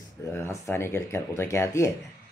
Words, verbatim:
e, hastaneye gelirken o da geldi ya eve.